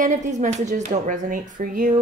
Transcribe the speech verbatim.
And if these messages don't resonate for you,